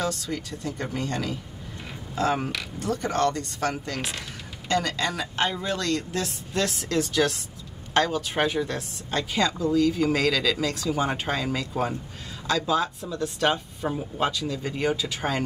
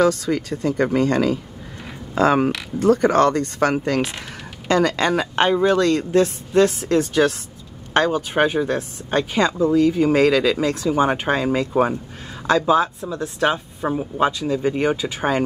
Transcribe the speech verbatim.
So sweet to think of me, honey. Um, look at all these fun things. And, and I really, this, this is just, I will treasure this. I can't believe you made it. It makes me want to try and make one. I bought some of the stuff from watching the video to try and